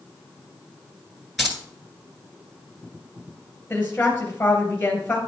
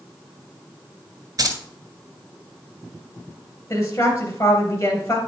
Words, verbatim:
The distracted father began